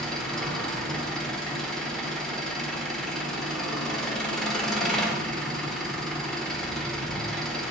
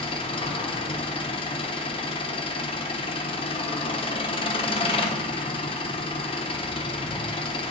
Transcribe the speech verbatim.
(no speech)